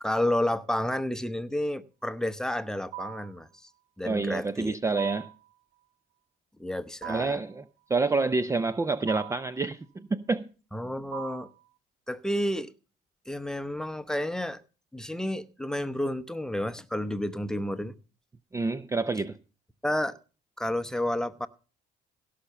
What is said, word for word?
Kalau lapangan di sini nih per desa ada lapangan, Mas, dan Oh iya, berarti gratis. bisa lah ya. Iya bisa. Soalnya, soalnya kalau di S M A aku nggak punya lapangan dia. Oh, tapi ya memang kayaknya di sini lumayan beruntung deh, Mas, kalau di Belitung Timur ini. Hmm, kenapa gitu? Kita kalau sewa lapangan